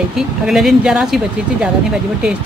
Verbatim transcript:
थी। अगले दिन जरा सी बची थी, ज़्यादा नहीं बची, वो टेस्ट